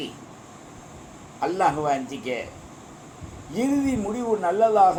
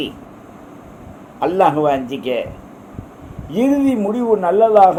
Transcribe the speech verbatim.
அல்லாஹ்வை அஞ்சிக்க. இறுதி முடிவு நல்லதாக